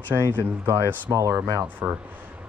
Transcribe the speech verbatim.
change and buy a smaller amount for